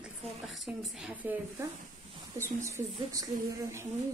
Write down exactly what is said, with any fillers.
الفوط اختي نمسحها فيها هكذا باش ما تفزكش، اللي هي الحوايج